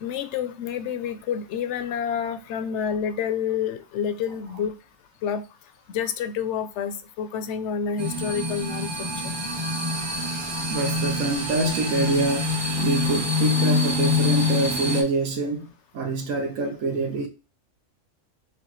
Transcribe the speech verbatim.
Me too. Maybe we could even uh, from a little little book club, just the two of us, focusing on a historical non-fiction. That's the fantastic idea. We could pick up a different uh, civilization or historical period